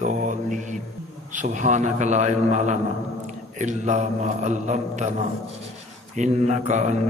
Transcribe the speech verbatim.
الضالين سبحانك لا علم لنا إلا ما علمتنا إنك أنت